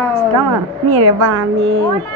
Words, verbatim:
Calma, mire, para mí.